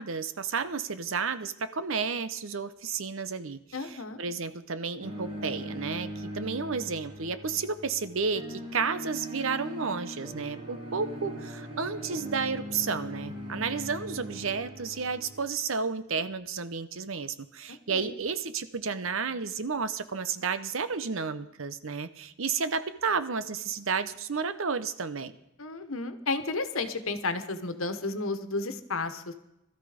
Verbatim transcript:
passaram a ser usadas para comércios ou oficinas ali. Por Aham. exemplo, também em Pompeia, né, que também é um exemplo. E é possível perceber que casas viraram lojas, né, por pouco antes da erupção, né, analisando os objetos e a disposição interna dos ambientes mesmo. E Ok. aí esse tipo de análise mostra como as cidades eram dinâmicas, né, e se adaptavam às necessidades dos moradores também. Uhum. É interessante pensar nessas mudanças no uso dos espaços.